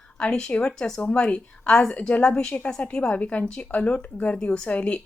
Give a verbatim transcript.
आणि शेवटच्या सोमवारी आज जलाभिषेकासाठी भाविकांची अलोट गर्दी उसळली.